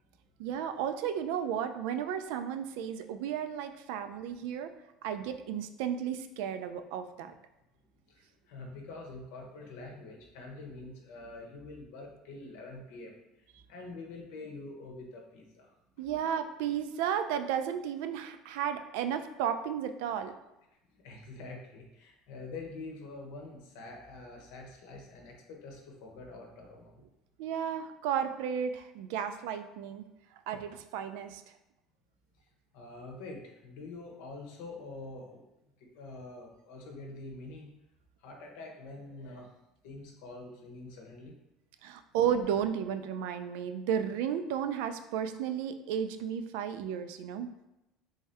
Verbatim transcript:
Yeah, also, you know what? Whenever someone says we are like family here, I get instantly scared of, of that. Uh, because in corporate language, family means uh, you will work till eleven p m and we will pay you uh, with a pizza. Yeah, pizza that doesn't even h- had enough toppings at all. Exactly. Uh, they give uh, one sad, uh, sad slice and expect us to forget our trauma. Yeah, corporate gaslighting at its finest. Uh, wait, do you also uh, g- uh, also get the mini heart attack when uh, Teams call swinging suddenly? Oh, don't even remind me. The ringtone has personally aged me five years, you know.